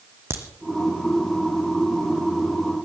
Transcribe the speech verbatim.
(no speech)